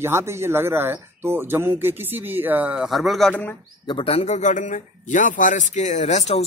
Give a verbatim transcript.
यहाँ पे ये लग रहा है तो जम्मू के किसी भी हर्बल गार्डन में या बोटानिकल गार्डन में या फॉरेस्ट के रेस्ट हाउस